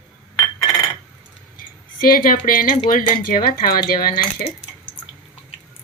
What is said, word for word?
સેજ આપણે એને ગોલ્ડન જેવા થવા દેવાના છે.